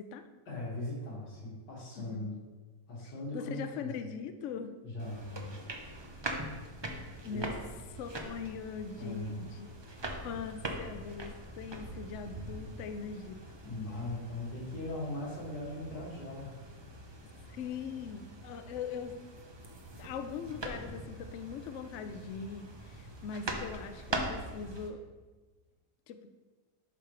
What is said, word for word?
Tá? É, visitar, assim, passando. passando Você já foi no Egito? Já. Meu sonho de infância, adolescência, de adulta aí no Egito. Mas tem que arrumar essa viagem pra já. Sim, eu, eu, alguns lugares assim que eu tenho muita vontade de ir, mas eu acho que eu preciso, tipo,